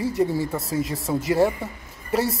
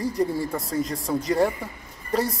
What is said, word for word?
de alimentação e injeção direta, três